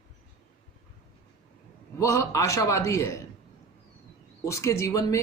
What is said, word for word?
वह आशावादी है, उसके जीवन में